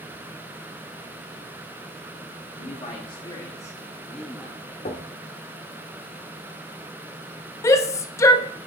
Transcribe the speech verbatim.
We by experience, in life.